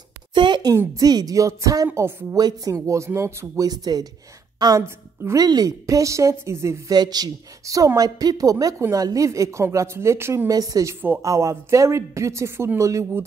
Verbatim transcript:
Say indeed your time of waiting was not wasted, and really patience is a virtue. So my people, make una leave a congratulatory message for our very beautiful Nollywood